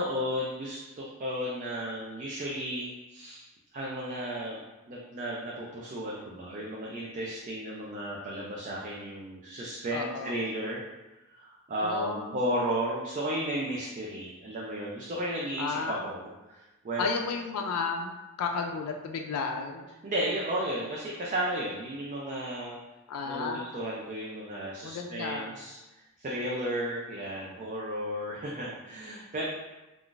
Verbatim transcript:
Noon gusto ko ng usually ang mga nap na napupusuan ko ba or yung mga interesting na mga palabas sa'kin yung suspense, Oo. thriller, um, Oh. horror. Gusto ko yung may mystery, alam mo yun? Gusto ko yung nag-iisip Ah. ako when Ayaw mo yung mga kakagulat na biglaan? Hindi, yu oo yun kasi kasama yun. Yun yung mga Ah. nagugustuhan ko, yung mga Maganda. suspense, thriller, 'yan, horror. Pe